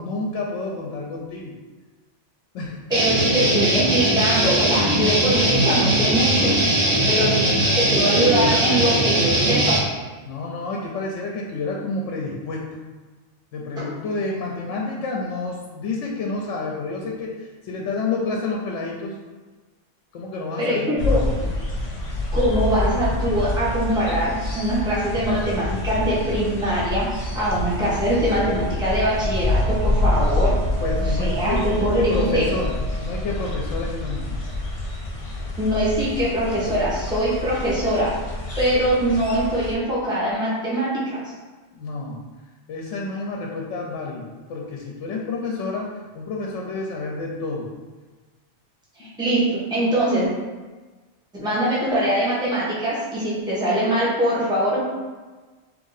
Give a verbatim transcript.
Nunca puedo contar contigo. Pero sí que si necesitas o sea, si de política no sé mucho, pero te puedo ayudar en lo que yo sepa. No, no, es que pareciera que estuviera como predispuesta. De pregunto de matemáticas, nos dicen que no sabe, pero yo sé que si le estás dando clases a los peladitos, ¿cómo que no vas a saber? ¿Cómo vas a tú a comparar unas clases de matemáticas de primaria a unas clases de matemáticas de bachillerato, por favor? Pues no sé, algo digo que no es que profesora es no es sí que profesora, soy profesora, pero no estoy enfocada en matemáticas. No, esa no es una respuesta válida, porque si tú eres profesora, un profesor debe saber de todo. Listo, entonces mándame tu tarea de matemáticas y si te sale mal, por favor,